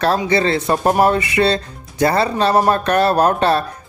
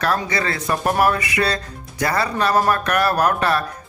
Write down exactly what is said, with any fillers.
કામગીરી સોંપવામાં આવશે. જાહેરનામામાં કળા વાવટા